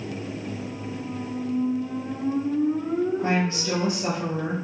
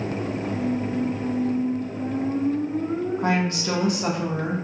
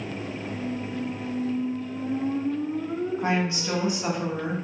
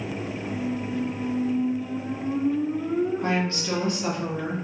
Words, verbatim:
I am still a sufferer.